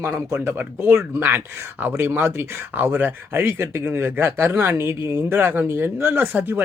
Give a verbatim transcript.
மனம் கொண்டவர், gold man. அவரை மாதிரி அவரை அழிக்கிறதுக்கு கருணாநிதி, இந்திரா காந்தி என்னென்ன சதி